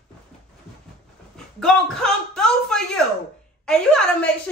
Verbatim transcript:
gonna come through for you. And you gotta make sure